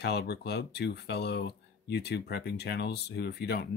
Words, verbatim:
Caliber Club, two fellow YouTube prepping channels who, if you don't